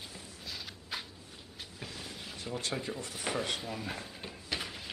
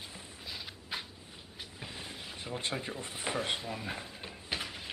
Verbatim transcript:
So we'll take it off the first one.